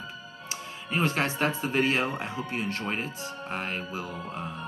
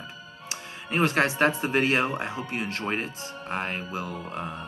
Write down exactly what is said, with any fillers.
Anyways, guys, that's the video. I hope you enjoyed it. I will... Uh,